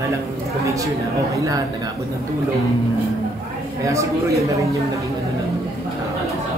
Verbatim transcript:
Alang to make sure na okay lahat, nag-aabot ng tulong. Mm. Kaya siguro yun na rin yung naging ano na